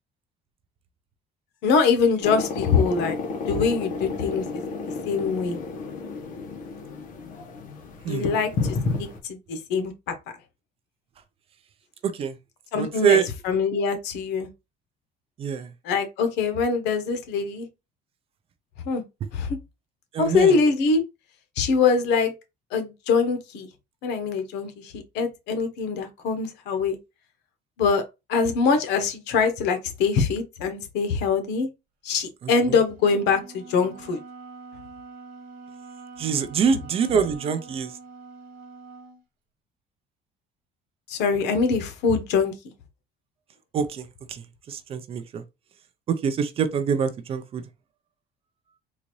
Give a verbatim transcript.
Not even just people, like the way you do things is the same way. You Hmm. like to stick to the same pattern. Okay. I would Something that is say, familiar to you. yeah. Like, okay, when there's this lady, hmm, I was Um, this yeah. lady, she was like a junkie. When I mean a junkie, she ate anything that comes her way. But as much as she tried to like stay fit and stay healthy, she end Okay. up going back to junk food. Jesus. Do you do you know what the junkie is? Sorry, I mean a food junkie. Okay. Okay. Just trying to make sure. Okay. So she kept on going back to junk food.